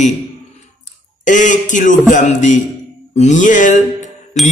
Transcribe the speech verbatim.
un kilogramme de miel